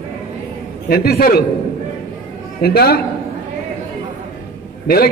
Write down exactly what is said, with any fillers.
ఎంత ఇస్తారు? ఎంత నెలకి?